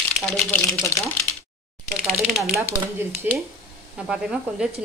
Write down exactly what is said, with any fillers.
கடுகு பொரிஞ்சுக்கட்டும். இப்போ கடுகு நல்லா பொரிஞ்சிருச்சு. நான் பார்த்தீங்கன்னா கொஞ்சம் சின்ன